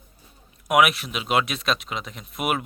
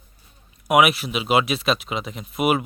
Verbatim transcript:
অনেক সুন্দর গর্জিয়াস কাজ করা, দেখেন ফুল